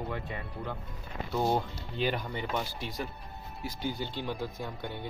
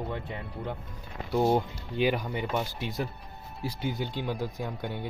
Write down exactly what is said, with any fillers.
हुआ चैन पूरा। तो ये रहा मेरे पास डीज़ल, इस डीज़ल की मदद से हम करेंगे